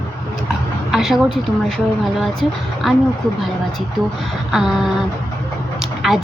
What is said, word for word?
আশা করছি তোমরা সবাই ভালো আছো, আমিও খুব ভালো আছি। তো আজ